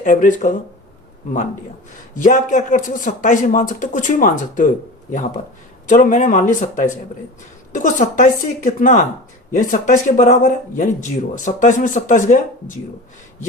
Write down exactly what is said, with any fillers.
Average का मान लिया। या आप क्या कर सकते हो, सत्ताईस भी मान सकते हो, कुछ भी मान सकते हो यहाँ पर। चलो मैंने मान लिया सत्ताईस एवरेज। देखो सत्ताईस से कितना है, यानी सत्ताईस के बराबर है, यानी जीरो। सत्ताईस में सत्ताईस गया जीरो।